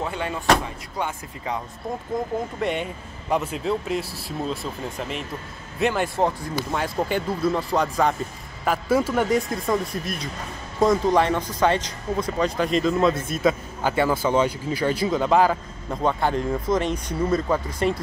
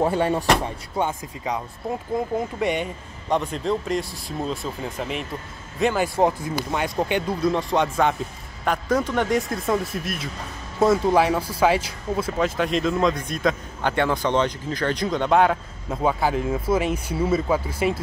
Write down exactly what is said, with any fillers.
Corre lá em nosso site, classificarros ponto com ponto br. Lá você vê o preço, simula seu financiamento, vê mais fotos e muito mais. Qualquer dúvida, o nosso WhatsApp tá tanto na descrição desse vídeo quanto lá em nosso site, ou você pode estar agendando uma visita até a nossa loja aqui no Jardim Guanabara, na rua Carolina Florence, número quatrocentos